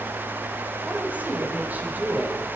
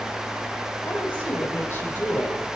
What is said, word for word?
What is it that makes you do it?